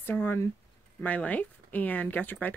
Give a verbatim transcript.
on my life and gastric bypass